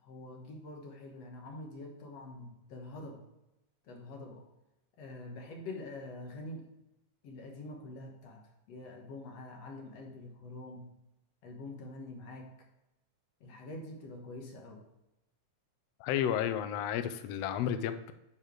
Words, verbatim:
هو جيل برضه حلو، يعني عمرو دياب طبعا ده الهضبة، ده الهضبة. أه بحب الأغاني القديمة كلها بتاعته، يا ألبوم ع- علم قلبي الغرام، ألبوم تملي معاك، الحاجات دي بتبقى كويسة أوي. ايوه ايوه، انا عارف ال- عمرو دياب